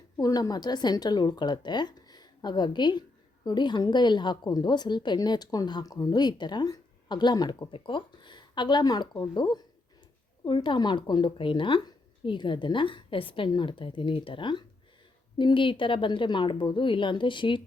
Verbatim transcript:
ಹೂರಣ ಮಾತ್ರ ಸೆಂಟ್ರಲ್ಲಿ ಉಳ್ಕೊಳ್ಳುತ್ತೆ. ಹಾಗಾಗಿ ನೋಡಿ ಅಂಗೈಯಲ್ಲಿ ಹಾಕ್ಕೊಂಡು ಸ್ವಲ್ಪ ಎಣ್ಣೆ ಹಚ್ಕೊಂಡು ಹಾಕ್ಕೊಂಡು ಈ ಥರ ಅಗಲ ಮಾಡ್ಕೋಬೇಕು. ಅಗಲ ಮಾಡಿಕೊಂಡು ಉಲ್ಟಾ ಮಾಡಿಕೊಂಡು ಕೈನ ಈಗ ಅದನ್ನು ಎಕ್ಸ್ಟೆಂಡ್ ಮಾಡ್ತಾಯಿದ್ದೀನಿ. ಈ ಥರ ನಿಮಗೆ ಈ ಥರ ಬಂದರೆ ಮಾಡ್ಬೋದು, ಇಲ್ಲಾಂದರೆ ಶೀಟ್